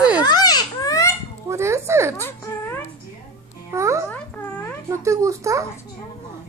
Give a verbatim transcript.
it? What is it? ¿Ah? ¿No te gusta?